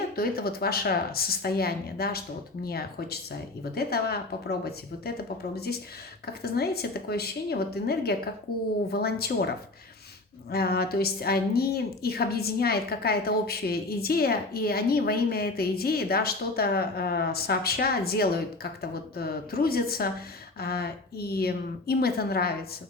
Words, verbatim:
то это вот ваше состояние, да, что вот мне хочется и вот это попробовать, и вот это попробовать. Здесь как-то, знаете, такое ощущение, вот энергия, как у волонтеров. То есть они, их объединяет какая-то общая идея, и они во имя этой идеи, да, что-то сообща делают, как-то вот трудятся, и им это нравится.